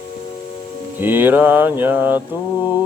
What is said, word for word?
Kiranya Tuhan